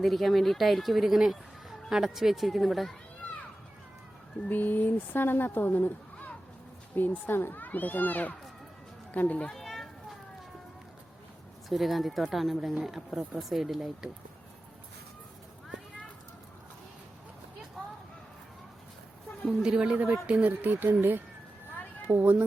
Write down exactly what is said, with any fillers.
ഇതിരിക്കാൻ വേണ്ടിയിട്ടായിരിക്കും ഇവരിങ്ങനെ അടച്ചു വെച്ചിരിക്കുന്നു. ഇവിടെ ബീൻസാണെന്നാ തോന്നുന്നു. ബീൻസാണ് ഇവിടെയൊക്കെ നിറയെ കണ്ടില്ലേ. സൂര്യകാന്തി തോട്ടാണ് ഇവിടെ ഇങ്ങനെ അപ്പുറം അപ്പുറം സൈഡിലായിട്ട്. മുന്തിരിവള്ളി ഇത് വെട്ടി നിർത്തിയിട്ടുണ്ട്. പൂവൊന്നും